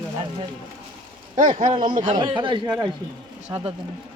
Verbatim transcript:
এই খারাপ আপনি খারাপ সাদা দেন